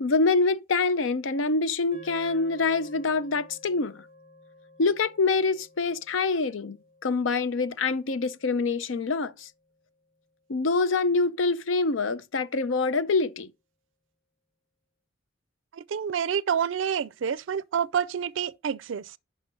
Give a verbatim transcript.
Women with talent and ambition can rise without that stigma. Look at merit based hiring combined with anti discrimination laws. Those are neutral frameworks that reward ability. I think merit only exists when opportunity exists.